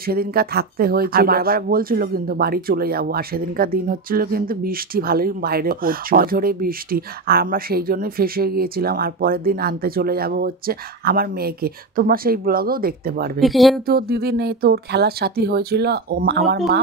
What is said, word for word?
সেদিনকার থাকতে হয়েছে, বারবার বলছিল কিন্তু বাড়ি চলে যাব। আর সেদিনকার দিন হচ্ছিল কিন্তু বৃষ্টি ভালোই বাইরে পড়ছিল, অঝরে বৃষ্টি, আর আমরা সেই জন্যই ফেসে গিয়েছিলাম। আর পরের দিন আনতে চলে যাব হচ্ছে আমার মেয়েকে, তোমরা সেই ব্লগেও দেখতে পারবে। যেহেতু দিদি নেই, তো ওর খেলার সাথী হয়েছিল ও আমার মা।